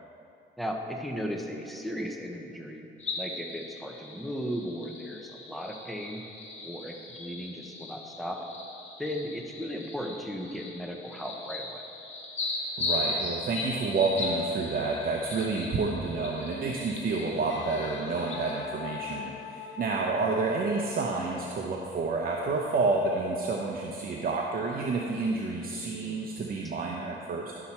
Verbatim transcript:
Now, if you notice a serious injury, like if it's hard to move or there's a lot of pain, or if the bleeding just will not stop, then it's really important to get medical help right away. Right. Well, thank you for walking me through that. That's really important to know, and it makes me feel a lot better knowing that information. Now, are there any signs to look for after a fall that means someone should see a doctor, even if the injury seems to be minor at first?